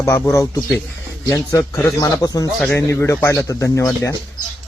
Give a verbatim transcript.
बाबूराव तुपे यांचं खरंच मनापासून सगळ्यांनी व्हिडिओ पाहिला तर धन्यवाद द्या.